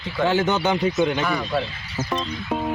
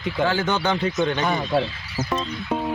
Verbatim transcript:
ঠিক করে তাহলে দর দাম ঠিক করে নাকি? হ্যাঁ করে।